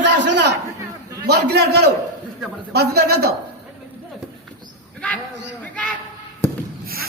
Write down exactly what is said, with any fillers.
আসো না বল ক্লিয়ার করো বাস বের করো